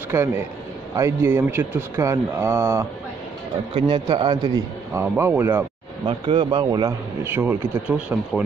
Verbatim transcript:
Kan idea yang mencetuskan uh, kenyataan tadi, uh, barulah maka barulah syuhud kita tu sempurna.